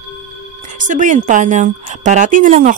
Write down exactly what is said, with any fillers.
Sabayan pa ng, parati na lang ako